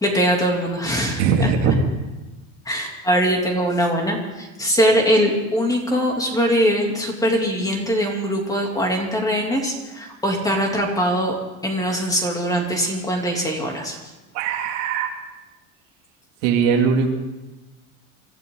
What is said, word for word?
le pega a todo el mundo. A ver, yo tengo una buena. Ser el único superviviente, superviviente de un grupo de cuarenta rehenes o estar atrapado en un ascensor durante cincuenta y seis horas. Sería el único.